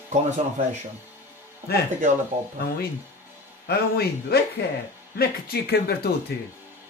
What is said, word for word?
Come sono fashion. A parte eh, che ho le pop. Abbiamo vinto. Abbiamo vinto. E che? McChicken per tutti.